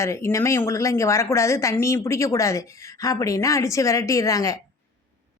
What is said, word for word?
இனிமேல் இவங்களுக்குலாம் இங்கே வரக்கூடாது, தண்ணியும் பிடிக்கக்கூடாது அப்படின்னா அடித்து விரட்டிடுறாங்க.